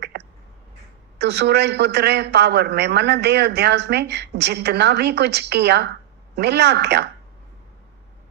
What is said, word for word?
तो सूरज पुत्र है पावर में, मन देह अध्यास में जितना भी कुछ किया मिला क्या?